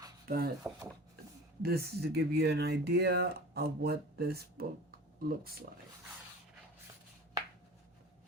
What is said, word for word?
but this is to give you an idea of what this book looks like.